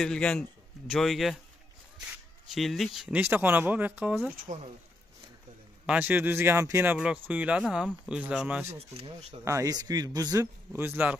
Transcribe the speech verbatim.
berilgan joyga keldik. Nechta xona bor bu yoqqa hozir? uch xona. Mana shu yerda o'ziga ham pena blok quyiladi ham, o'zlari mana shu. Ha, eski uyni buzib, o'zlari